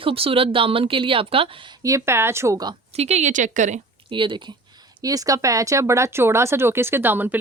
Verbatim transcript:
खूबसूरत दामन के लिए आपका ये पैच होगा, ठीक है। ये चेक करें, ये देखें, ये इसका पैच है बड़ा चौड़ा सा जो कि इसके दामन पे